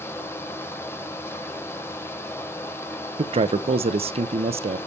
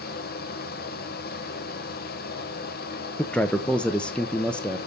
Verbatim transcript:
Hoopdriver pulls at his skimpy mustache.